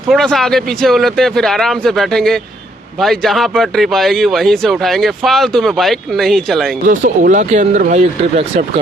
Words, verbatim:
थोड़ा सा आगे पीछे हो लेते हैं, फिर आराम से बैठेंगे। भाई जहाँ पर ट्रिप आएगी वहीं से उठाएंगे, फालतू में बाइक नहीं चलाएंगे। दोस्तों ओला के अंदर भाई एक ट्रिप एक्सेप्ट कर